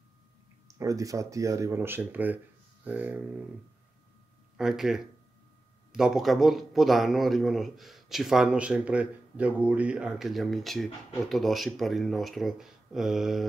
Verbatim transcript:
E difatti arrivano sempre, ehm, anche dopo Capodanno, arrivano, ci fanno sempre gli auguri anche gli amici ortodossi per il nostro eh,